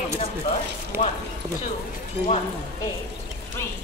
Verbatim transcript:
Number one, two, one, eight, three.